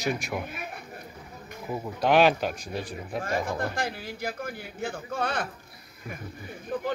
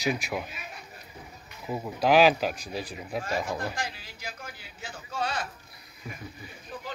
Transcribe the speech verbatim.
生炒，锅锅蛋打吃的这种蛋蛋好啊。